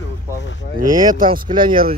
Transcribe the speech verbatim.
Нет, там склянер.